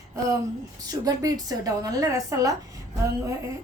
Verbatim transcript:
sugar beats കേട്ടോ, നല്ല രസമുള്ള